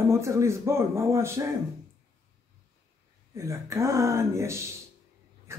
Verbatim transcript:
למה הוא צריך לסבול? מה הוא אשם? אלא כאן יש